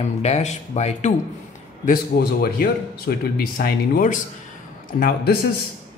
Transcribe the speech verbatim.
m dash by two. This goes over here, so it will be sine inverse. Now this is